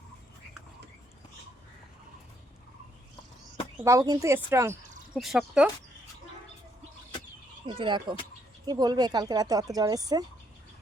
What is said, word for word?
বাবু কিন্তু স্ট্রং, খুব শক্ত। এই যে দেখো, কি বলবে, কালকে রাতে অত জ্বর এসছে।